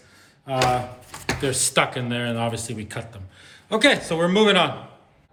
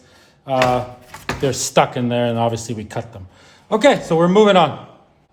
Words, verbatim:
uh, they're stuck in there, and obviously we cut them. Okay, so we're moving on.